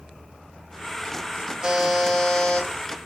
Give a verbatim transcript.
(no speech)